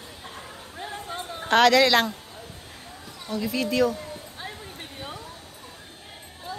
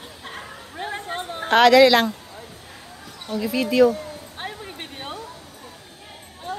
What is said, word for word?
Ah, dali lang. Mag-video.